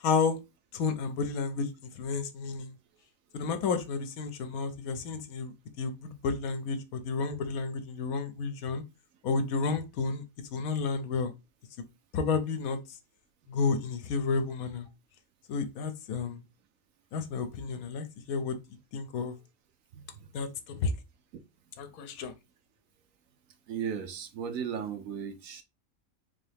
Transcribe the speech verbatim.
how tone and body language influence meaning. So no matter what you might be saying with your mouth, if you're saying it in a, with a good body language or the wrong body language in the wrong region or with the wrong tone, it will not land well. It will probably not go in a favorable manner. So that's um that's my opinion. I'd like to hear what you think of that topic, that question. Yes, body language